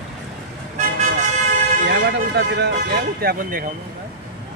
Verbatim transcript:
यहाँबाट उतातिर त्यहाँ त्यहाँ पनि देखाउनु।